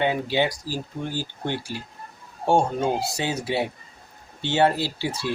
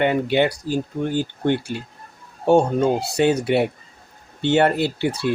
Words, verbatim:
and gets into it quickly. "Oh no," says Greg. Pier eighty-three.